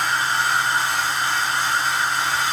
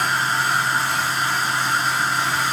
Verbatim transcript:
(no speech)